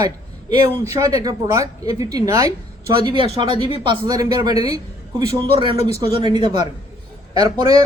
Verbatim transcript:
এ উনষাট একটা product A fifty nine ছয় জিবি একশো আঠাশ জিবি পাঁচ হাজার এমপিআর ব্যাটারি, খুবই সুন্দর, র্যান্ডম বিস্কজনে নিতে পারেন। এরপরে